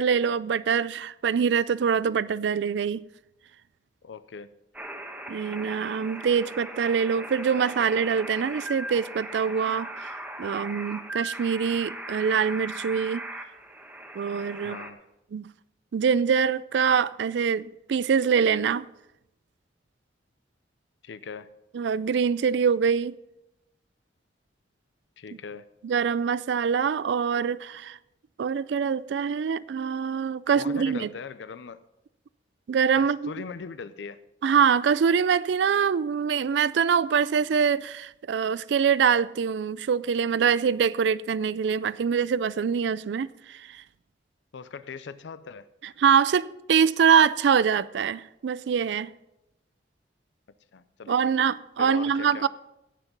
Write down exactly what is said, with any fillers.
ले लो, अब बटर पनीर है तो थोड़ा तो बटर डालेगा ही। ओके। ना तेज पत्ता ले लो, फिर जो मसाले डालते हैं ना, जैसे तेज पत्ता हुआ, अम, कश्मीरी अ, लाल मिर्च हुई, और हाँ। जिंजर का ऐसे पीसेस ले लेना। ठीक है। ग्रीन चिली हो गई, ठीक है। गरम मसाला, और और क्या डलता है, अ, और क्या कसूरी क्या डलता है मेथी। यार, गरम म- गरम कस्तूरी मेथी भी डलती है? हाँ, कसूरी मेथी ना, मैं, मैं तो ना ऊपर से ऐसे अ, उसके लिए डालती हूँ, शो के लिए, मतलब ऐसे डेकोरेट करने के लिए, बाकी मुझे ऐसे पसंद नहीं है उसमें। तो उसका टेस्ट अच्छा आता है? हाँ, उससे टेस्ट थोड़ा अच्छा हो जाता है, बस ये है। अच्छा चलो और ठीक न, है। फिर और और क्या नमक, क्या?